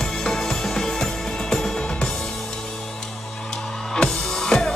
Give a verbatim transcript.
(no speech)